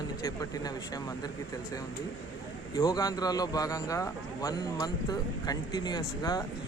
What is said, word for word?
చేపట్టిన విషయం అందరికీ తెలిసే ఉంది. యోగాంధ్రలో భాగంగా వన్ మంత్ కంటిన్యూస్గా